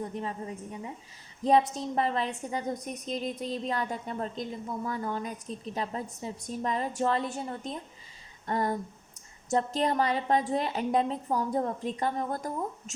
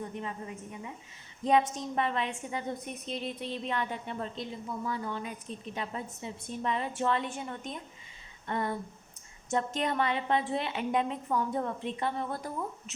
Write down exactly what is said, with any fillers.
होती मैं फिर के अंदर ये एप्स्टीन बार वायरस के साथ एसोसिएटेड है, तो ये भी याद रखना। बर्किल लिम्फोमा नॉन हैचकिन की टाइप है जिसमें Epstein Barr virus jaw legion होती है, जबकि हमारे पास जो है एंडेमिक फॉर्म जब अफ्रीका में होगा तो वो